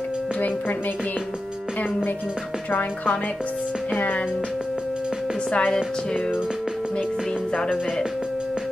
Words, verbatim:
doing printmaking and making drawing comics, and decided to make zines out of it.